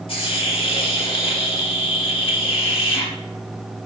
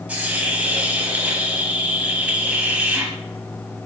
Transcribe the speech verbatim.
(no speech)